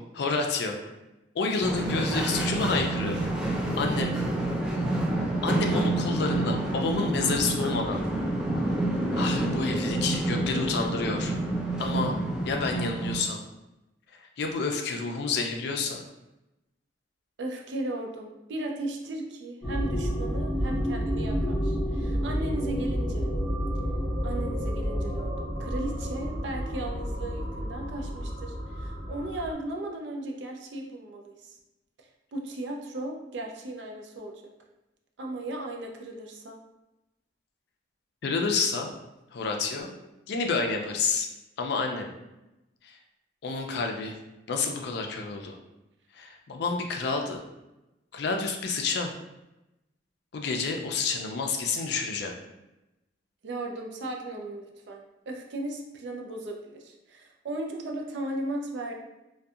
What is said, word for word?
Horatio, o yılanın gözleri suçuma aykırı. Annem, annem onun kollarında babamın mezarı soğumadan. Ah, bu evlilik gökleri utandırıyor. Ama ya ben yanılıyorsam? Ya bu öfke ruhumu zehirliyorsa? Öfke lordum bir ateştir ki hem düşmanı hem kendini yakar. Annenize gelince, annenize gelince lordum, kraliçe belki yalnızlığı yükünden kaçmıştır. Onu yargılamadan önce gerçeği bulmalıyız. Bu tiyatro gerçeğin aynası olacak. Ama ya ayna kırılırsa? Kırılırsa, Horatio, yeni bir ayna yaparız. Ama annem, onun kalbi nasıl bu kadar kör oldu? Babam bir kraldı. Claudius bir sıçan. Bu gece o sıçanın maskesini düşüreceğim. Lordum sakin olun lütfen. Öfkeniz planı bozabilir. Oyunculara talimat ver.